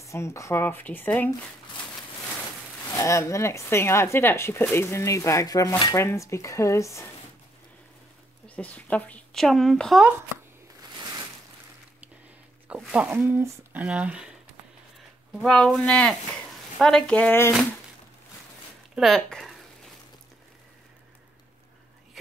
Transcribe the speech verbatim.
some crafty thing. Um, the next thing, I did actually put these in new bags around my friends because there's this lovely jumper. It's got buttons and a roll neck, but again, look,